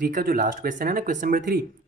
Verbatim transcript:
three का जो last question है ना, क्वेश्चन नंबर थ्री,